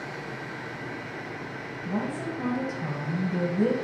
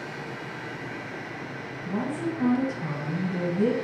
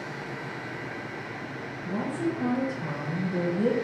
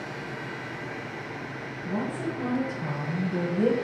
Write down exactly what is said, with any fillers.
Once upon a time, there lived